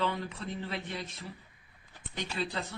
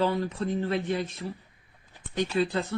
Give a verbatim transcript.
on prenait une nouvelle direction et que de toute façon